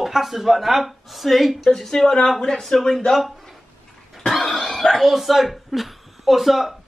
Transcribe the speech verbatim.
Past us right now. See, as you see right now, we're next to a window. also, also,